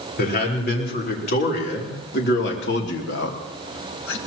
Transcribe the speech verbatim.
If it hadn't been for Victoria, the girl I told you about,